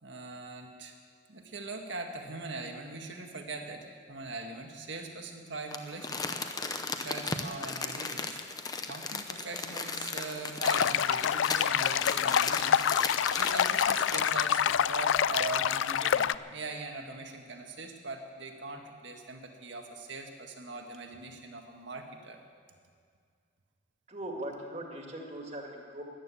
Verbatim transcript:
And if you look at the human element, we shouldn't forget that human element. Salesperson thrive on relationships. Shared common and ideas. Marketing professionals uh, A I and automation can assist, but they can't replace empathy of a salesperson or the imagination of a marketer. True, but you know, digital tools have improved